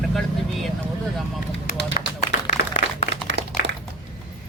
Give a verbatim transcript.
ತಗೊಳ್ತೀವಿ ಎನ್ನುವುದು ನಮ್ಮ ಮುಖ್ಯವಾದಂಥ